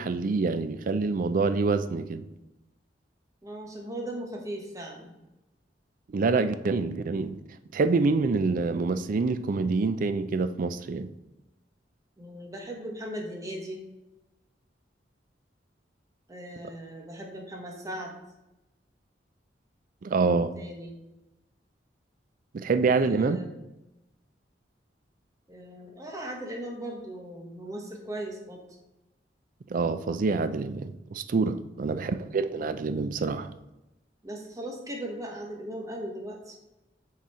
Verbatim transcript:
بيحلّيه، يعني بيخلّي الموضوع ليه وزن كده. آه، عشان هو دمّه خفيف فعلًا. لا، لأ جميل، جميل. بتحبّي مين من الممثلين الكوميديين تاني كده في مصر يعني؟ إمم، باحب محمد هنيدي. آآ، باحب محمد سعد. مين آه. تاني؟ بتحبّي عادل إمام؟ آآ آآ، آه، عادل إمام برضه ممثل كويس برضه. آه، فظيع عادل إمام، أسطورة. أنا باحبه جدًا عادل إمام بصراحة. بس خلاص كِبِر بقى عادل إمام أوي دلوقتي.